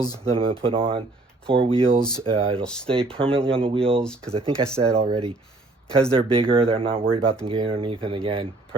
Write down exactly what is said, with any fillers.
that I'm going to put on. Four wheels. Uh, it'll stay permanently on the wheels because I think I said already, because they're bigger, they're not worried about them getting underneath. And again,